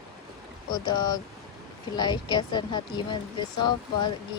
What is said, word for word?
Oder vielleicht gestern hat jemand gesoffen, weil